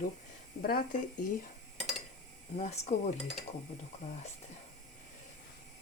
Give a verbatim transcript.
брати і на сковорідку буду класти.